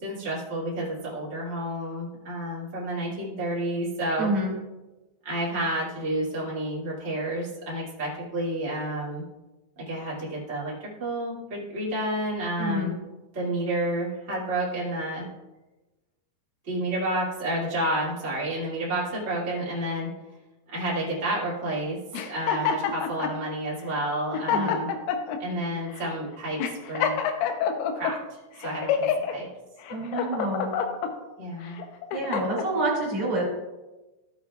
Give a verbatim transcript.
been stressful because it's an older home, um, from the nineteen thirties, so Mhm. I've had to do so many repairs unexpectedly, um, like, I had to get the electrical re redone, um, Mhm. the meter had broke and the the meter box or the jaw, I'm sorry, and the meter box had broken, and then I had to get that replaced, um, which costs a lot of money as well, um, and then some pipes were cracked, so I had to replace the pipes. Oh, no. Yeah. Yeah, well, that's a lot to deal with.